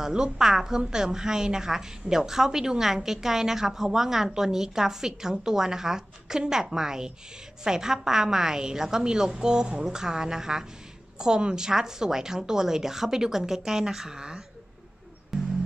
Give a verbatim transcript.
รูปปลาเพิ่มเติมให้นะคะเดี๋ยวเข้าไปดูงานใกล้ๆนะคะเพราะว่างานตัวนี้กราฟิกทั้งตัวนะคะขึ้นแบบใหม่ใส่ภาพปลาใหม่แล้วก็มีโลโก้ของลูกค้านะคะคมชัดสวยทั้งตัวเลยเดี๋ยวเข้าไปดูกันใกล้ๆนะคะ